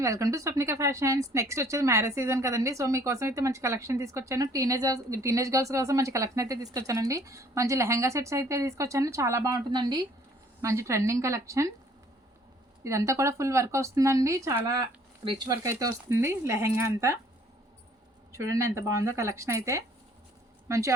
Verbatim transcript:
Welcome to Swapnika fashions. Next వచ్చేది marriage season కదండి. So మీకోసం అయితే మంచి కలెక్షన్ తీసుకొచ్చాను. టీనేజ్ టీనేజ్ గర్ల్స్ కోసం మంచి కలెక్షన్ అయితే తీసుకొచ్చానండి. మంచి లెహంగా సెట్స్ అయితే తీసుకొచ్చాను. చాలా బాగుంటుందండి. మంచి ట్రెండింగ్ కలెక్షన్. ఇదంతా కూడా ఫుల్ వర్క్ వస్తుందండి. చాలా రిచ్ వర్క్ అయితే వస్తుంది. లెహంగా అంతా చూడండి ఎంత బాగుందో కలెక్షన్ అయితే. మంచి